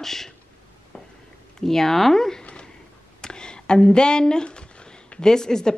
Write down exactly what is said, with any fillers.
Yum. And then this is the